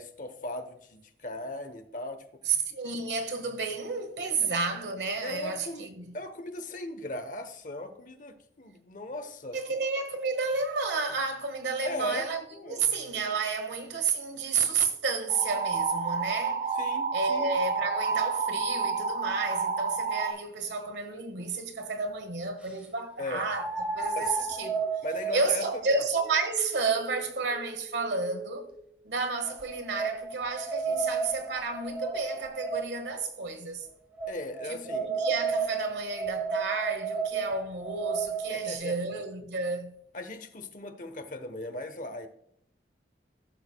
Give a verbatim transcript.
estofado de, de carne e tal, tipo... Sim, é tudo bem pesado, né? É Eu acho que... É uma comida sem graça, é uma comida que... Nossa! É que nem a comida alemã. A comida alemã, ela é muito assim, ela é muito assim de substância mesmo, né? Sim, sim. É, para aguentar o frio e tudo mais. Então você vê ali o pessoal comendo linguiça de café da manhã, purê de batata, coisas desse tipo. Mas na Eu Inglaterra sou, eu também. sou mais fã, particularmente falando, da nossa culinária, porque eu acho que a gente sabe separar muito bem a categoria das coisas. É, é Tipo, assim, o que é café da manhã e da tarde, o que é almoço, o que é janta. a gente costuma ter um café da manhã mais light.